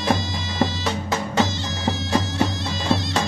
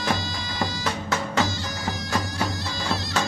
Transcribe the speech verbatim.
(no speech)